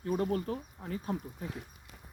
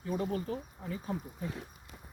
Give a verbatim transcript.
एवढं बोलतो आणि थांबतो. थँक्यू.